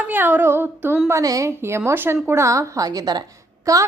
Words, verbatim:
ಕಾವ್ಯ ಅವರು ತುಂಬಾ ಎಮೋಷನ್ ಕೂಡ ಆಗಿದ್ದಾರೆ. ಕಾವ್ಯ